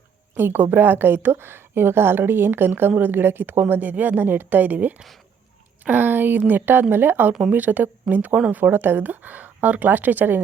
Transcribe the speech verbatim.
ಈ ಗೊಬ್ಬರ ಹಾಕಾಯಿತು. ಇವಾಗ ಆಲ್ರೆಡಿ ಏನು ಕನಕಾಂಬರದ ಗಿಡ ಕಿತ್ಕೊಂಡು ಬಂದಿದ್ವಿ ಅದನ್ನ ನೆಡ್ತಾ ಇದ್ದೀವಿ. ಇದು ನೆಟ್ಟಾದಮೇಲೆ ಅವ್ರ ಮಮ್ಮಿ ಜೊತೆ ನಿಂತ್ಕೊಂಡು ಒಂದು ಫೋಟೋ ತೆಗೆದು ಅವ್ರ ಕ್ಲಾಸ್ ಟೀಚರ್